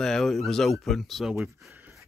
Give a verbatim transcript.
There it was open, so we've